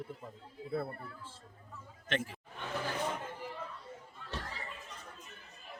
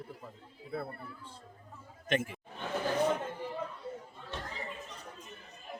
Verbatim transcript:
হতে পারে, এটাই আমাদের উদ্দেশ্য। Thank you.